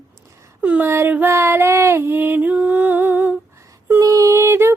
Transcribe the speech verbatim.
మర్వాలేను నీదు